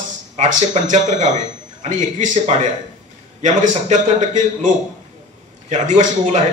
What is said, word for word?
आठशे पंच्याहत्तर गावे आणि एकवीसशे पाडे आहेत. यामध्ये सत्याहत्तर टक्के लोक हे आदिवासी बहुल आहेत.